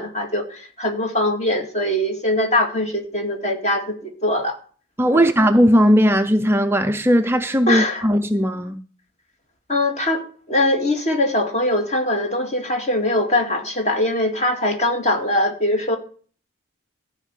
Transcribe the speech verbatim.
的话就很不方便，所以现在大部分时间都在家自己做了。哦，为啥不方便啊？去餐馆是他吃不惯是吗？嗯，他呃一岁的小朋友餐馆的东西他是没有办法吃的，因为他才刚长了，比如说